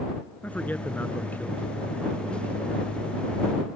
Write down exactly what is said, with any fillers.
I forget the number of kills.